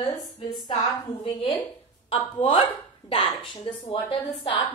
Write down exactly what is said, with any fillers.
will start moving in upward direction. This water will start